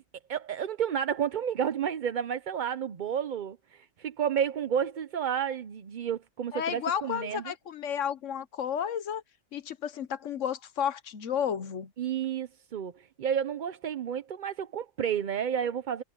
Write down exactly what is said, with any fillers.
Eu, eu não tenho nada contra o mingau de maisena, mas sei lá, no bolo ficou meio com gosto, sei lá, de, de como se eu É estivesse igual quando você comendo. vai comer alguma coisa e, tipo assim, tá com gosto forte de ovo. Isso. E aí eu não gostei muito, mas eu comprei, né? E aí eu vou fazer.